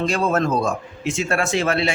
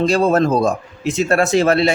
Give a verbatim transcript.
होंगे वो वन होगा। इसी तरह से ये वाली लाइन